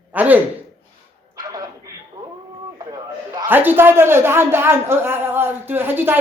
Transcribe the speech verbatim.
Alin? Haji tayo dali, dahan, dahan. Uh, uh, uh, haji tayo.